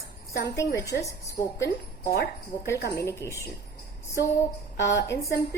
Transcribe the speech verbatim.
something which is spoken or vocal communication. So uh, in simple